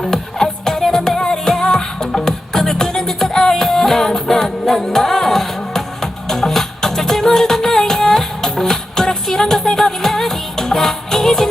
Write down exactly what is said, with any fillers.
아스아련한 말이야 꿈을 꾸는 듯한 아야 나나나나 어쩔 줄 모르던 나야 불확실한 것에 겁이 나니 나 이제